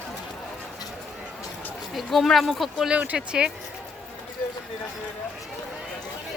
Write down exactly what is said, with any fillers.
গোমরা মুখ কোলে উঠেছে।